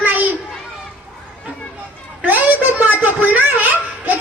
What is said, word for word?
नाही. वेळ खूप महत्वपूर्ण आहे.